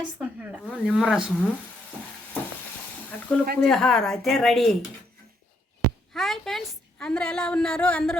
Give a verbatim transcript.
వేసుకుంటున్నా నిమ్మరసం అటుకులు పులిహోర అయితే రెడీ. హాయ్ ఫ్రెండ్స్, అందరూ ఎలా ఉన్నారు? అందరూ